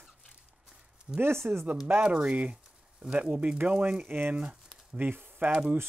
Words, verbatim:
This is the battery that will be going in the Fabus